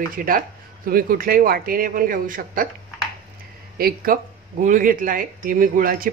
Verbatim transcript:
तुरीची डाळ तुम्ही कुठल्याही वाटीने पण घेऊ शकतात। एक कप गूळ घेतला आहे, ही मी गुळाची